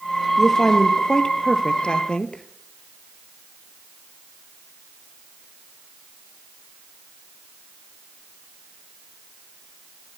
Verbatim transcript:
You'll find them quite perfect, I think.